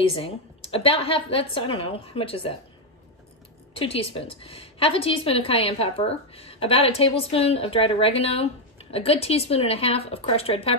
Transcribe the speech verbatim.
amazing. About half, that's, I don't know, how much is that? Two teaspoons. Half a teaspoon of cayenne pepper, about a tablespoon of dried oregano, a good teaspoon and a half of crushed red pepper,